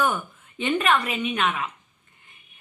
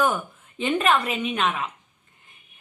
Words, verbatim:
என்று அவர் எண்ணினாராம்.